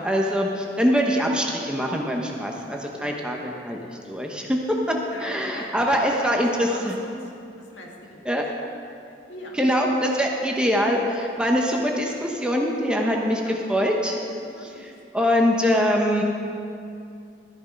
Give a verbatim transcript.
Also, dann würde ich Abstriche machen beim Spaß. Also drei Tage halte ich durch. Aber es war interessant. Was heißt denn? Ja, Ja. genau, das wäre ideal. War eine super Diskussion, die hat mich gefreut. Und ähm,